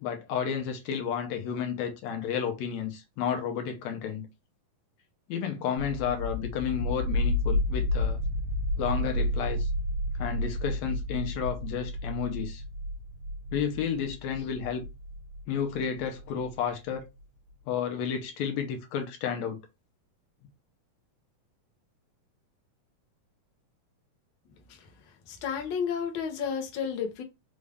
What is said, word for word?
but audiences still want a human touch and real opinions, not robotic content. Even comments are uh, becoming more meaningful with uh, longer replies and discussions instead of just emojis. Do you feel this trend will help new creators grow faster, or will it still be difficult to stand out? Standing out is uh, still difficult